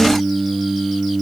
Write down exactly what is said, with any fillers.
(no speech)